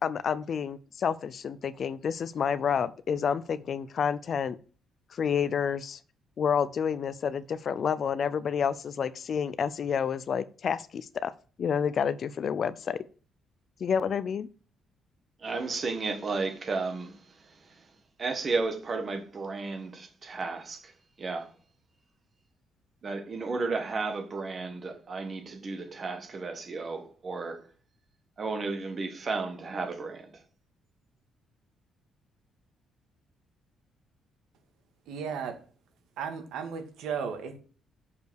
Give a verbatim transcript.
I'm, I'm being selfish and thinking this is my rub, is I'm thinking content creators, we're all doing this at a different level, and everybody else is like seeing S E O as like tasky stuff, you know, they got to do for their website. Do you get what I mean? I'm seeing it like um, S E O is part of my brand task. Yeah. That in order to have a brand, I need to do the task of S E O, or I won't even be found to have a brand. Yeah, I'm I'm with Joe. It